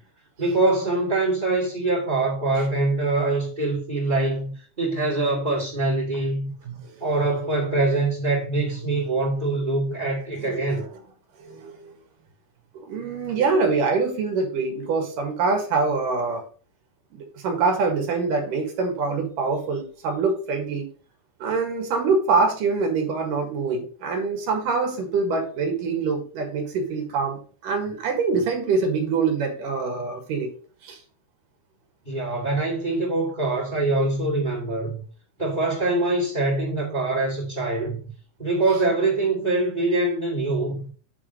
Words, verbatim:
Because sometimes I see a car park and uh, I still feel like it has a personality or a per- presence that makes me want to look at it again. Mm, yeah, Ravi, I do feel that way because some cars have uh, some cars have design that makes them pow- look powerful. Some look friendly, and some look fast even when they are not moving. And some have a simple but very clean look that makes you feel calm. And I think design plays a big role in that uh, feeling. Yeah, when I think about cars, I also remember the first time I sat in the car as a child because everything felt big and new.